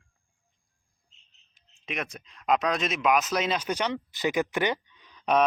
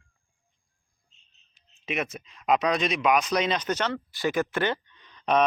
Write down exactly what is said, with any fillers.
ঠিক আছে। আপনারা যদি বাস লাইনে আসতে চান সেক্ষেত্রে